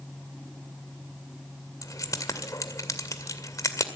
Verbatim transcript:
(no speech)